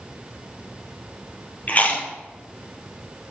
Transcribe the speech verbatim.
(no speech)